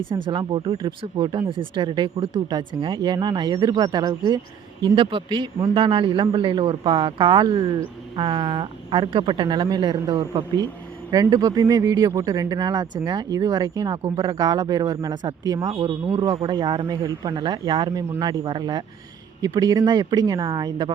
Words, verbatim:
Licence எல்லாம் போட்டு trips போட்டு அந்த சிஸ்டர்கிட்டே கொடுத்து விட்டாச்சுங்க. ஏன்னா நான் எதிர்பார்த்த அளவுக்கு இந்த பப்பி முந்தா நாள் இளம்பிள்ளையில் ஒரு பா கால் அறுக்கப்பட்ட நிலமையில் இருந்த ஒரு பப்பி, ரெண்டு பப்பியுமே வீடியோ போட்டு ரெண்டு நாள் ஆச்சுங்க. இது வரைக்கும் நான் கும்பிட்ற காலபைரவர் மேலே சத்தியமாக ஒரு நூறுரூவா கூட யாருமே ஹெல்ப் பண்ணலை, யாருமே முன்னாடி வரலை. இப்படி இருந்தால் எப்படிங்க நான் இந்த